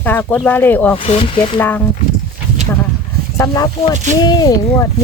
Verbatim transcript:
ปรากฏว่าเลขออกศูนย์เจ็ดล่างนะคะสำหรับงวดนี้งวด